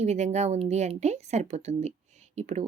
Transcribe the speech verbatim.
ఈ విధంగా ఉంది అంటే సరిపోతుంది. ఇప్పుడు